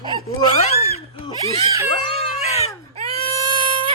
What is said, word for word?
Wow! Wow!